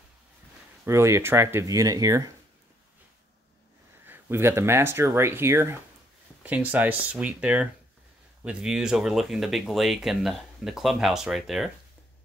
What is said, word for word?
Really attractive unit here. We've got the master right here. King size suite there with views overlooking the big lake and the, and the clubhouse right there.